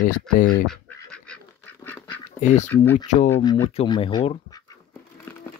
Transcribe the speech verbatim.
este es mucho mucho mejor